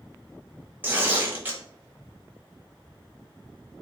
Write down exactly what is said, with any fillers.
(no speech)